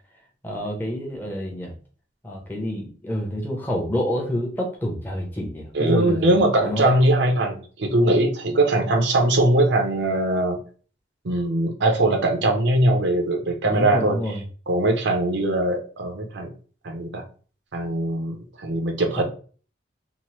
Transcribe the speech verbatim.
Ờ, cái, gọi là gì nhỉ? Ờ, cái gì? Ừ, nói chung khẩu độ các thứ tốc tủng chả phải chỉnh nhỉ? Ôi Nếu giời, nếu mà cạnh nó tranh với hai thằng thì tôi nghĩ thì cái thằng tham Samsung với thằng ờ, ừm, iPhone là cạnh tranh với nhau về về, về đúng camera rồi, thôi. đúng rồi. Còn mấy thằng như là ờ, mấy thằng thằng gì ta, thằng thằng gì mà chụp hình